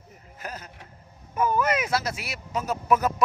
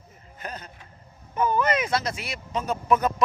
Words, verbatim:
โอ้ยสังกะสีปังกับปังกับ